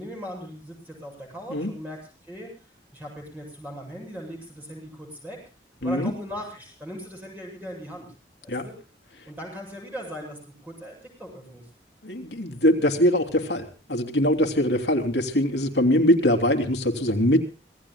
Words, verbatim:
Nehmen wir mal an, du sitzt jetzt auf der Couch mhm. und merkst, okay, ich hab jetzt, bin jetzt zu lange am Handy, dann legst du das Handy kurz weg und mhm. dann kommt eine Nachricht, dann nimmst du das Handy ja wieder in die Hand. Ja. Du? Und dann kann es ja wieder sein, dass du kurz TikTok öffnest. Das wäre auch der Fall. Also genau das wäre der Fall. Und deswegen ist es bei mir mittlerweile, ich muss dazu sagen, mit